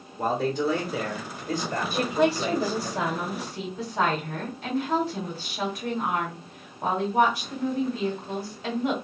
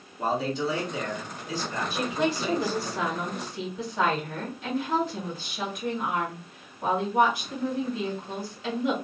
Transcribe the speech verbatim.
While they delayed there, She dispatches took placed her place little in the son on the background. seat beside her and held him with sheltering arm while he watched the moving vehicles and looked